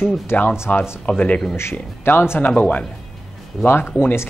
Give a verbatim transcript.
Two downsides of the legroom machine. Downside number one. Like all Nest